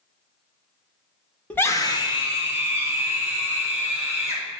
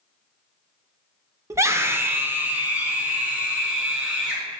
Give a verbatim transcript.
(no speech)